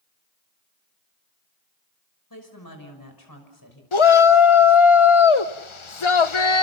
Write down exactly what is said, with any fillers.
Place the money on that trunk, said he. Woo! Sophie!